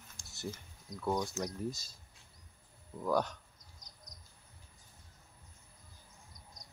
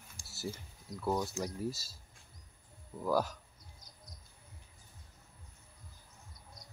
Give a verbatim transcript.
See, it goes like this. Wow.